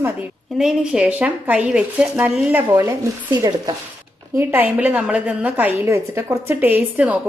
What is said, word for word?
മതി. ഇതിന് ശേഷം കൈ വെച്ച് നല്ലപോലെ മിക്സ് ചെയ്തെടുക്കാം. ഈ ടൈമിൽ നമ്മൾ ഇതൊന്ന് കയ്യിൽ വെച്ചിട്ട് കുറച്ച് ടേസ്റ്റ് നോക്കും.